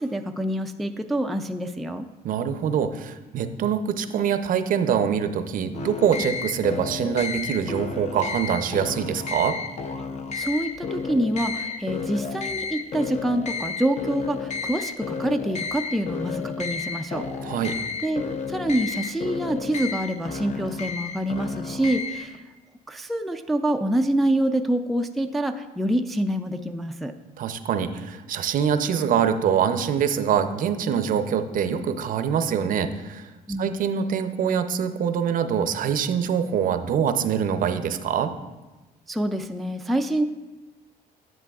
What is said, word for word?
て確認をしていくと安心ですよ。なるほど。ネットの口コミや体験談を見るとき、どこをチェックすれば信頼できる情報か判断しやすいですか？そういった時には、えー実際に行った時間とか状況が詳しく書かれているかっていうのをまず確認しましょう。はい。で、さらに写真や地図があれば信憑性も上がりますし、複数の人が同じ内容で投稿していたらより信頼もできます。確かに、写真や地図があると安心ですが、現地の状況ってよく変わりますよね。最近の天候や通行止めなど最新情報はどう集めるのがいいですか？そうですね。最新